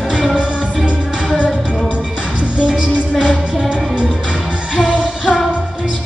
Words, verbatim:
She thinks she's mechanic. Hey ho, it's